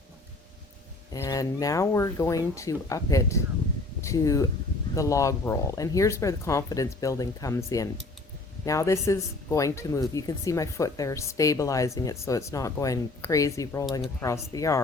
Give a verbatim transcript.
And now we're going to up it to the log roll. And here's where the confidence building comes in. Now this is going to move. You can see my foot there stabilizing it so it's not going crazy rolling across the yard.